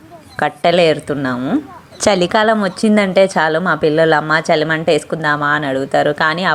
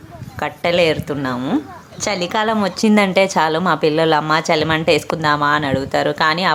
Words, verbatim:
కట్టెలు ఏరుతున్నాము. చలికాలం వచ్చిందంటే చాలు మా పిల్లలు అమ్మ చలిమంట వేసుకుందామా అని అడుగుతారు. కానీ